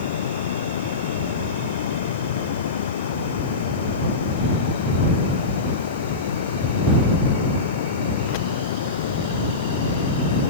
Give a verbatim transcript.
(no speech)